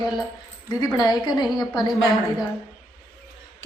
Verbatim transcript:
ਗੱਲ ਦੀਦੀ ਬਣਾਏ ਕਿ ਨਹੀਂ ਆਪਾਂ ਨੇ ਮਾਂ ਦੀ ਦਾਲ